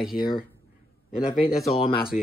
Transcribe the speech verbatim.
here. And I think that's all I'm asking.